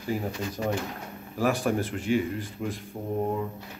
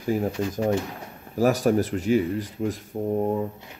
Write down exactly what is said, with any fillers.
clean up inside. The last time this was used was for